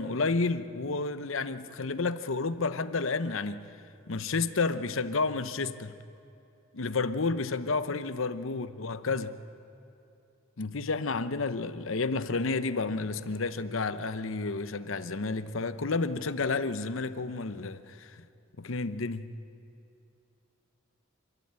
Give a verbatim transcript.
قليل، ويعني خلي بالك في اوروبا لحد الان يعني مانشستر بيشجعوا مانشستر، ليفربول بيشجعوا فريق ليفربول، وهكذا. مفيش احنا عندنا ال- الايام الاخرانيه دي بقى الاسكندريه يشجع الاهلي ويشجع الزمالك، فكلها بقت بتشجع الاهلي والزمالك، هم اللي واكلين الدنيا.